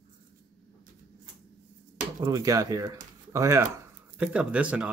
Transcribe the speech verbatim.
What do we got here? Oh yeah, picked up this in